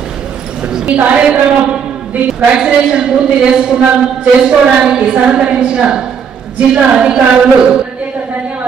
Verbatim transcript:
ఈ కార్యక్రమం వ్యాక్సినేషన్ పూర్తి చేసుకున్న చేసుకోవడానికి సహకరించిన జిల్లా అధికారులు ప్రత్యేక ధన్యవాదాలు.